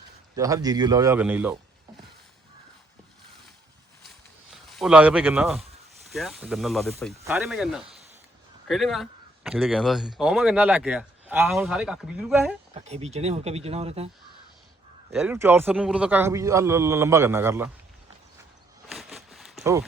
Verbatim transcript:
ਜਾਂ ਹਰ ਜੀਰੀ ਲਾਓ ਜਾਂ ਨਹੀਂ ਲਾਓ। ਉਹ ਲਾ ਦੇ ਭਾਈ ਗੰਨਾ। ਕਿਆ ਗੰਨਾ ਲਾ ਦੇ ਭਾਈ ਸਾਰੇ। ਮੈਂ ਗੰਨਾ ਕਿਹੜੇ ਮੈਂ ਜਿਹੜੇ ਕਹਿੰਦਾ ਸੀ ਉਹ ਮੈਂ ਗੰਨਾ ਲੱਗ ਗਿਆ। ਆਹ ਹੁਣ ਸਾਰੇ ਕੱਖ ਬੀਜੂਗਾ ਇਹ। ਕੱਖੇ ਬੀਜਣੇ ਹੋਰ ਕਿਆ ਬੀਜਣਾ ਹੋਰ ਤਾਂ ਯਾਰ ਇਹਨੂੰ ਚੌਰਸ ਨੂੰ ਪੂਰਾ ਤਾਂ ਕੱਖ ਬੀਜ ਲੰਬਾ ਗੰਨਾ ਕਰ ਲਾ। ਹੋ